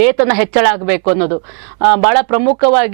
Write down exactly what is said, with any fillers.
ವೇತನ ಹೆಚ್ಚಳ ಆಗಬೇಕು ಅನ್ನೋದು ಬಹಳ ಪ್ರಮುಖವಾಗಿ